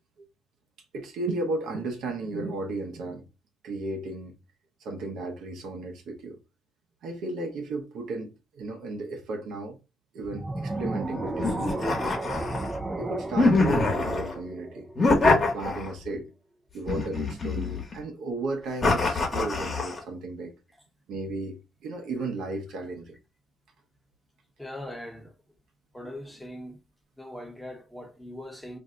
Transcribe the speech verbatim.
It's really about understanding your audience and creating something that resonates with you. I feel like if you put in, you know, in the effort now, even experimenting with different formats, you could start building a larger community, like planting a seed. You water it slowly, and over time it explodes into something big. Maybe, you know, even life challenging. Yeah, and what are you saying? No, I get what you were saying.